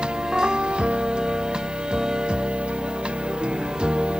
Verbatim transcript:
(no speech)